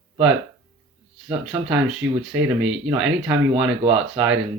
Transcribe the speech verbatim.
But so, sometimes she would say to me, you know, anytime you want to go outside and